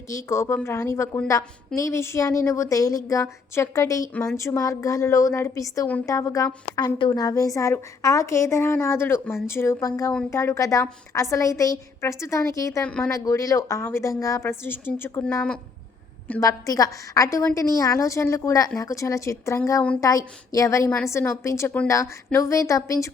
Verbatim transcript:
ఈ కోపం రానివ్వకుండా నీ విషయాన్ని నువ్వు తేలిగ్గా చక్కటి మంచు మార్గాలలో నడిపిస్తూ ఉంటావుగా అంటూ నవ్వేశారు. ఆ కేదారనాథుడు మంచు రూపంగా ఉంటాడు కదా. అసలైతే ప్రస్తుతానికి మన గుడిలో ఆ విధంగా ప్రతిష్ఠించుకున్నాము భక్తిగా. అటువంటి నీ ఆలోచనలు కూడా నాకు చాలా చిత్రంగా ఉంటాయి. ఎవరి మనసు నొప్పించకుండా నువ్వే తప్పించు